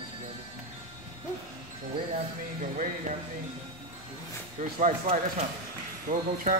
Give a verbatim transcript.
Go wait, Anthony. Go wait, Anthony. Go slide, slide. That's not. Go, go, try.